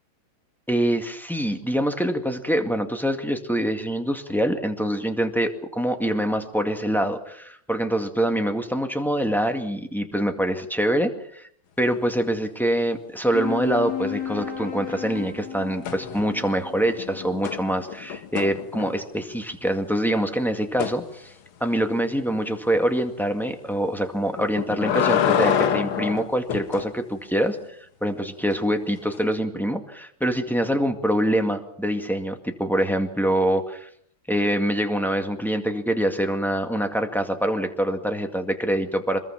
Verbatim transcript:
Eh, sí, digamos que lo que pasa es que, bueno, tú sabes que yo estudié diseño industrial, entonces yo intenté como irme más por ese lado, porque entonces pues a mí me gusta mucho modelar y, y, pues me parece chévere, pero pues hay veces que solo el modelado, pues hay cosas que tú encuentras en línea que están pues mucho mejor hechas o mucho más eh, como específicas, entonces digamos que en ese caso a mí lo que me sirvió mucho fue orientarme, o, o sea, como orientar la impresión desde que te imprimo cualquier cosa que tú quieras. Por ejemplo, si quieres juguetitos, te los imprimo. Pero si tienes algún problema de diseño, tipo, por ejemplo, eh, me llegó una vez un cliente que quería hacer una, una carcasa para un lector de tarjetas de crédito para